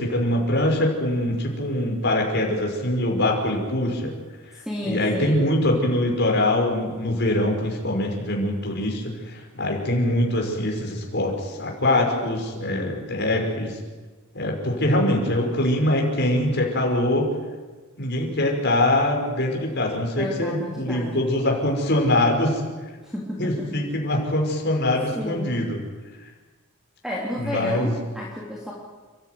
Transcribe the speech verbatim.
fica numa prancha com tipo um paraquedas assim e o barco ele puxa. Sim, e aí sim. Tem muito aqui no litoral, no verão principalmente, que vem muito turista. Aí tem muito assim esses esportes aquáticos, é, terrestres, é, porque realmente é, o clima é quente, é calor, ninguém quer estar dentro de casa, a não ser que você ligue todos os ar-condicionados e fique no ar-condicionado escondido. É, no verão, Mas... aqui o pessoal